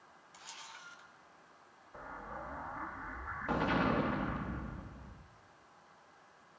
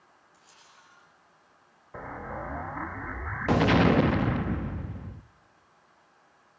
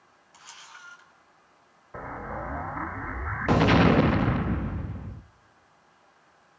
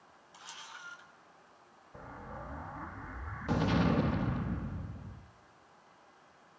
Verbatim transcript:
(no speech)